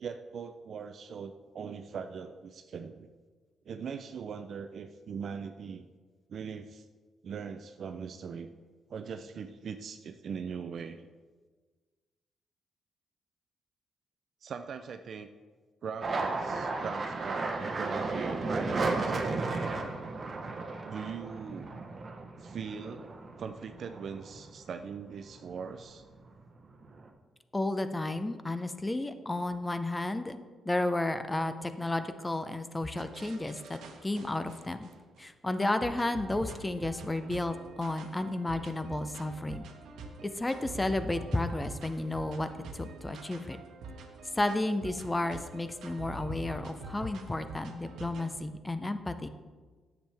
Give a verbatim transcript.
yet both wars showed only fragile weakened. It makes you wonder if humanity really f- learns from history or just repeats it in a new way. Sometimes I think progress comes from overlooking minor mistakes. Do you feel conflicted when s- studying these wars? All the time, honestly. On one hand, there were uh, technological and social changes that came out of them. On the other hand, those changes were built on unimaginable suffering. It's hard to celebrate progress when you know what it took to achieve it. Studying these wars makes me more aware of how important diplomacy and empathy